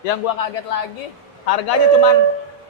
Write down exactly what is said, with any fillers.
Yang gua kaget lagi, harganya cuman